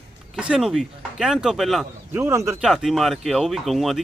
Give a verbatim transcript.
ਕਿਸੇ ਨੂੰ ਵੀ ਕਹਿਣ ਤੋਂ ਪਹਿਲਾਂ ਜ਼ਰੂਰ ਅੰਦਰ ਝਾਤੀ ਮਾਰ ਕੇ ਆਓ ਵੀ ਗਊਆਂ ਦੀ